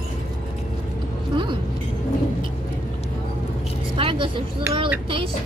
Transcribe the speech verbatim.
Mmm. Asparagus is really tasty.